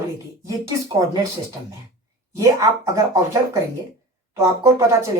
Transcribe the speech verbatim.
थी ये किस कोऑर्डिनेट सिस्टम में है। ये आप अगर ऑब्जर्व करेंगे तो आपको पता चले